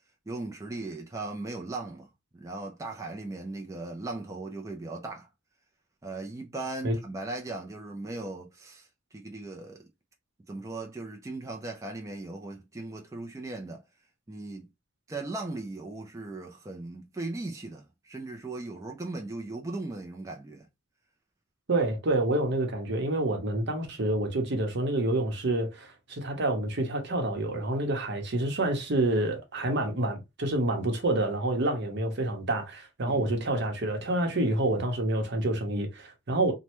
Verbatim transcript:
游泳池里它没有浪嘛，然后大海里面那个浪头就会比较大。呃，一般没坦白来讲，就是没有这个这个怎么说，就是经常在海里面游或经过特殊训练的，你在浪里游是很费力气的，甚至说有时候根本就游不动的那种感觉。对对，我有那个感觉，因为我们当时我就记得说，那个游泳是是他带我们去跳跳岛游，然后那个海其实算是还蛮蛮就是蛮不错的，然后浪也没有非常大，然后我就跳下去了。跳下去以后，我当时没有穿救生衣，然后